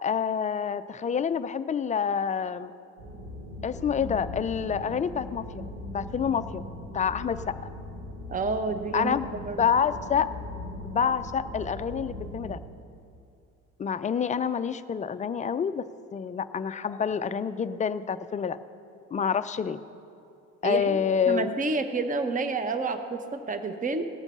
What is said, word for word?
آه تخيلي انا بحب ال اسمه ايه ده، الاغاني بتاعت مافيا، بتاعت فيلم مافيا بتاع احمد السقا. اه دي انا جميلة برضه. بعشق بعشق الاغاني اللي في الفيلم ده، مع اني انا ماليش في الاغاني قوي، بس لا انا حابه الاغاني جدا بتاعت الفيلم ده، ما اعرفش ليه. هي فكرة آه حماسية كده ولايقة قوي على القصة بتاعت الفيلم.